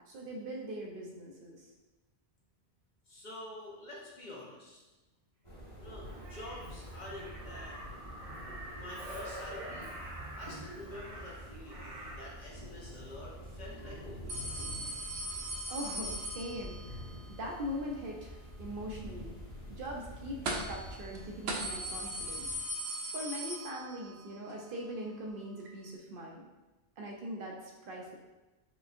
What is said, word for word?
So they build their businesses. So let's be honest. You know, jobs aren't bad. My first salary, I still remember that feeling. That S M S alert felt like a Oh, same. That moment hit emotionally. Jobs keep structure and dignity and confidence. For many families, you know, a stable income means a peace of mind. And I think that's priceless.